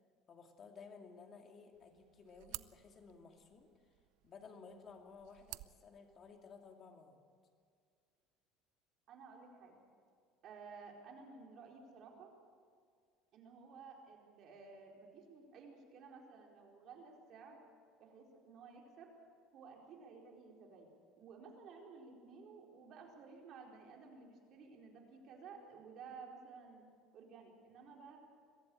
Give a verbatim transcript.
فبختار دايما ان انا ايه اجيب كيماوي، بحيث ان المحصول بدل ما يطلع مره واحده في السنه يطلع لي ثلاث اربع مرات. انا هقول لك حاجه، آه انا من رايي بصراحه ان هو ال- آه، مفيش مش- اي مشكله مثلا لو غلى السعر بحيث ان هو يكسب، هو اكيد هيلاقي زباين، ومثلا يعمل الاثنين وبقى صريح مع البني ادم اللي بيشتري ان ده فيه كذا وده مثلا اورجانيك. انما بقى